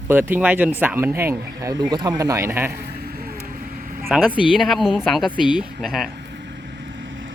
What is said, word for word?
เปิดทิ้งไว้จนสระมันแห้งแล้วดูกระท่อมกันหน่อยนะฮะสังกะสีนะครับมุงสังกะสีนะฮะ